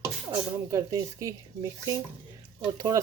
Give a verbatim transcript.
अब हम करते हैं इसकी मिक्सिंग और थोड़ा